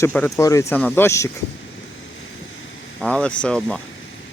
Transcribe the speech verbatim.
Перетворюється на дощик, але все одно.